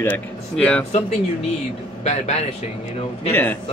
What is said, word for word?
deck. Yeah. Something you need, banishing, you know? Yeah.